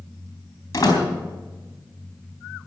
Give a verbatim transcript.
(no speech)